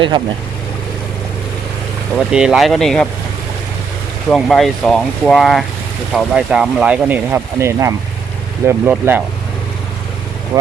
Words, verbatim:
ครับเนี่ยปกติหลายกว่านี้ครับช่วงใบสองกว่าเขาใบสามหลายกว่านี้นะครับอันนี้น้ำเริ่มลดแล้ว